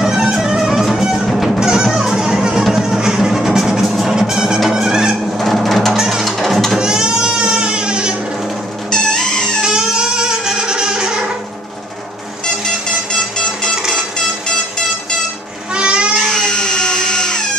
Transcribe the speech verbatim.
(no speech)